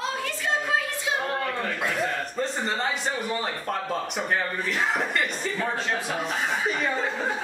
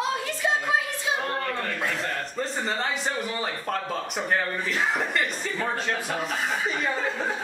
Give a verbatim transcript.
Oh, he's got great. He's got great. Oh, like that. Listen, the knife set was only like five bucks. Okay, I'm gonna be honest. More chips.